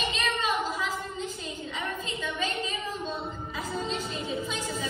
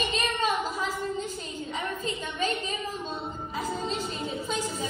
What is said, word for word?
Reindeer rumble has been initiated. I repeat, the reindeer rumble has been initiated. Places are